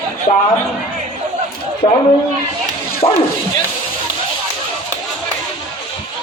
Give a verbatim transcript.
สามสองหนึ่งไป